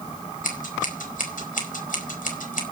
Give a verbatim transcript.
(no speech)